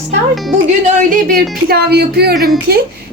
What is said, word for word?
Bugün öyle bir pilav yapıyorum ki